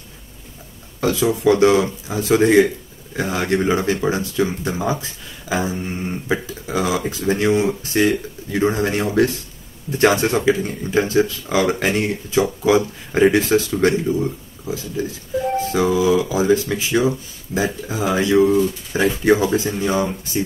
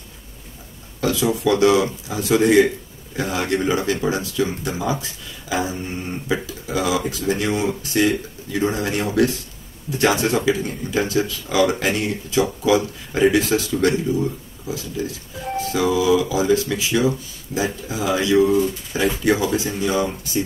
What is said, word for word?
Also for the also they uh, give a lot of importance to the marks, and but uh, when you say you don't have any hobbies, the chances of getting internships or any job call reduces to very low percentage. So always make sure that uh, you write your hobbies in your C V.